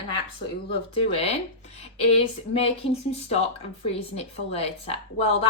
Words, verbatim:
and I absolutely love doing, is making some stock and freezing it for later. Well,